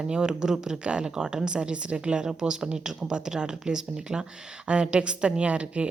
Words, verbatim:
தனியாக ஒரு குரூப் இருக்குது. அதில் காட்டன் சாரீஸ் ரெகுலராக போஸ்ட் பண்ணிகிட்ருக்கோம். பார்த்துட்டு ஆர்டர் ப்ளேஸ் பண்ணிக்கலாம். டெக்ஸ்ட் தனியாக இருக்குது.